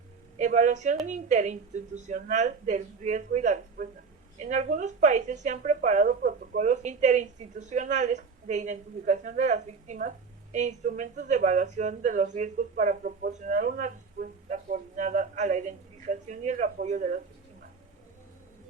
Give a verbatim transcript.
Evaluación interinstitucional del riesgo y la respuesta. En algunos países se han preparado protocolos interinstitucionales de identificación de las víctimas e instrumentos de evaluación de los riesgos para proporcionar una respuesta coordinada a la identificación y el apoyo de las víctimas.